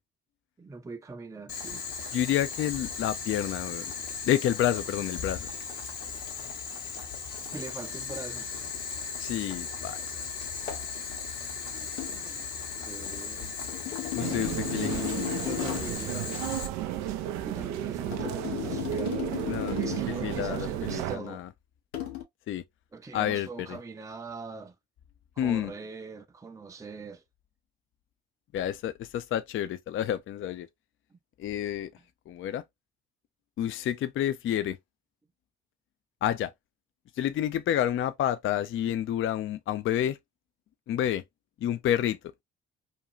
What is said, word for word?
No puede caminar. Sí. Yo diría que la pierna, weón. De que el brazo, perdón, el brazo. Que le falta un brazo. Sí, vale. Usted, usted que le... No, es que sí, la, la pista, nada. Sí. Okay, a ver, pero... caminar, correr, hmm. conocer. Vea, esta, esta está chévere, esta la había pensado ayer. Eh, ¿Cómo era? ¿Usted qué prefiere? Ah, ya. Usted le tiene que pegar una patada así bien dura a un, a un bebé. Un bebé y un perrito.